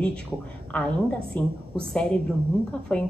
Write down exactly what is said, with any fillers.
político, ainda assim, o cérebro nunca foi